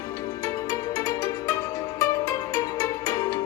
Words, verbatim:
(no speech)